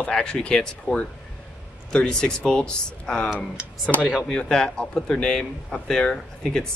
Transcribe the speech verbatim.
actually can't support thirty-six volts. Um, somebody help me with that. I'll put their name up there. I think it's